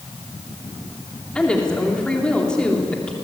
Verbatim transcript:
And it was own free will, too.